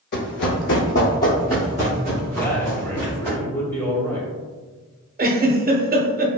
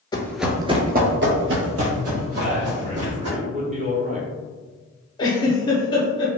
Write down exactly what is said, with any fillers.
That, French fruit would be alright.